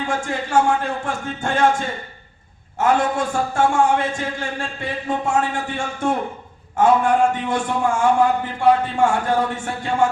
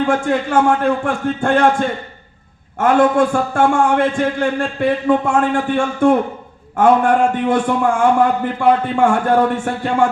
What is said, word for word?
વચ્ચે એટલા માટે ઉપસ્થિત થયા છે, આ લોકો સત્તામાં આવે છે એટલે એમને પેટનું પાણી નથી હલતું. આવનારા દિવસોમાં આમ આદમી પાર્ટીમાં હજારોની સંખ્યામાં